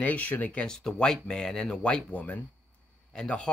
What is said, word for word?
nation against the white man and the white woman, and the